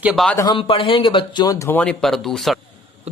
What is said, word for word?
के बाद हम पढ़ेंगे बच्चों ध्वनि प्रदूषण।